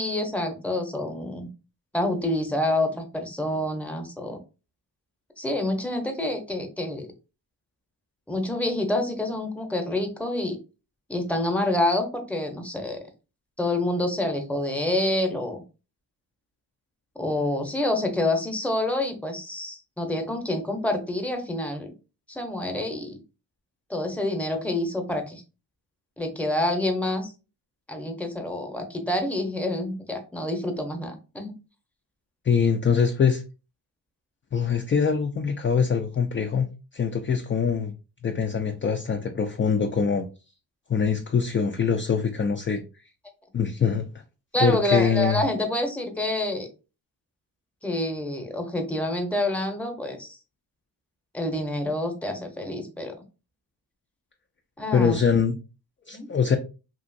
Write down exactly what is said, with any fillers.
Sí, exacto, son, las utiliza a otras personas o sí, hay mucha gente que, que, que, muchos viejitos así que son como que ricos y, y están amargados porque, no sé, todo el mundo se alejó de él o, o sí, o se quedó así solo y pues no tiene con quién compartir y al final se muere y todo ese dinero que hizo para que le queda a alguien más, alguien que se lo va a quitar y él ya no disfrutó más nada. Y entonces, pues, uf, es que es algo complicado, es algo complejo. Siento que es como de pensamiento bastante profundo, como una discusión filosófica, no sé. Claro, porque la, la- Porque, la gente puede decir que, que objetivamente hablando, pues el dinero te hace feliz, pero, pero, o sea, ay, n- o sea,